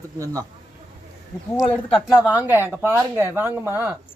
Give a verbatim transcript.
உப்பு எடுத்து கட்டலாம் வாங்க அங்க பாருங்க வாங்கம்மா